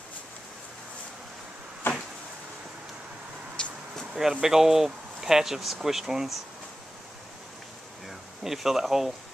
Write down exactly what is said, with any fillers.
I got a big old patch of squished ones. Yeah. Need to fill that hole.